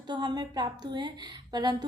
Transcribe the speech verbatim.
तो हमें प्राप्त हुए हैं, परंतु